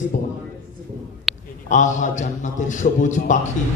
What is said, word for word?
জীবন। আহা জান্নাতের সবুজ পাখি।